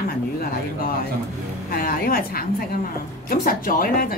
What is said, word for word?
三文魚㗎啦，應該係啦，因為橙色啊嘛。咁實在咧就